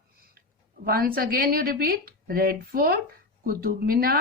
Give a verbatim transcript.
Once again you repeat: Red Fort, Qutub Minar,